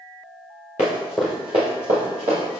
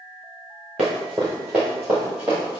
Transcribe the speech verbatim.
(no speech)